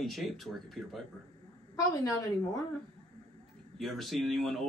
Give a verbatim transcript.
in shape to work at Peter Piper. Probably not anymore. You ever seen anyone